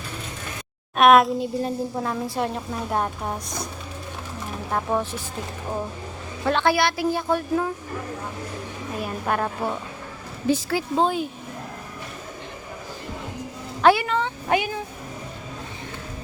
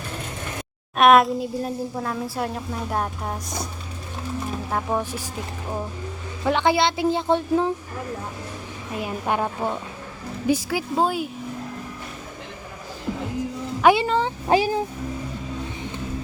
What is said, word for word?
Ah, binibilan din po namin sa Onyok ng gatas. Ayan, tapos stick o. Oh. Wala kayo ating Yakult, no? Ayan, para po. Biscuit boy. Ayun o, ayun o.